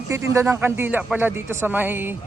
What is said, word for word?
Titinda ng kandila pala dito sa may